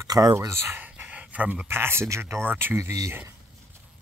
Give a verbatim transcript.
car was from the passenger door to the